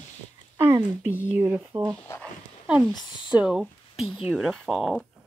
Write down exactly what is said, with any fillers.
I'm beautiful. I'm so beautiful.